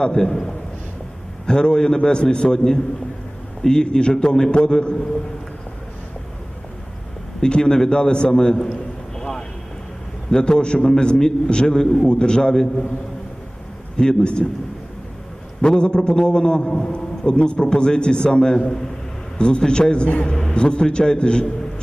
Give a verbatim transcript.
Героїв Небесної Сотні і їхній жертовний подвиг, який вони віддали саме для того, щоб ми жили у державі гідності. Було запропоновано одну з пропозицій саме «Зустрічайте